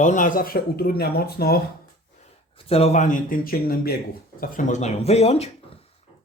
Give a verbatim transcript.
Ona zawsze utrudnia mocno wcelowanie tym ciennym biegu. Zawsze można ją wyjąć